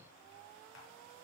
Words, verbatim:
(no speech)